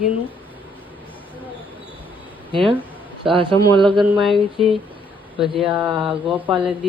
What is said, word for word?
એનું હે આ સમૂહ લગ્નમાં આવી છે. પછી આ ગોપાલે